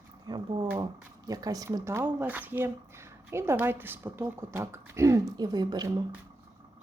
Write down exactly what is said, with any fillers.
або якась мета у вас є. І давайте з потоку так і виберемо.